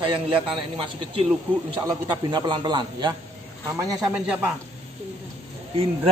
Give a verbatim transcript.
Saya ngeliat anak ini masih kecil, lugu, insya Allah kita bina pelan-pelan ya. Namanya sampean siapa? Indra. Indra.